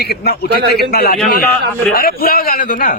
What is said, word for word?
कितना उचित है, कितना लाजमी है। अरे पूरा जाने दो ना।